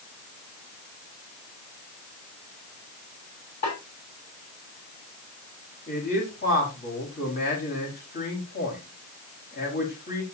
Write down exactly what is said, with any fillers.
It is possible to imagine an extreme point at which free